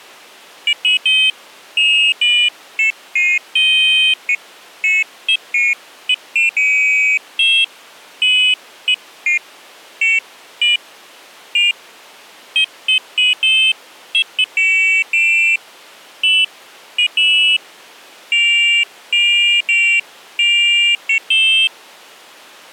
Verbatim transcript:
(no speech)